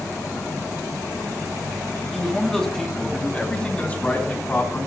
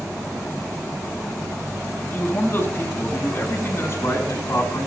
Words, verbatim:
He was one of those people who, everything that is right and proper